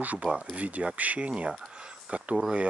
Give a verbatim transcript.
Дружба в виде общения, которая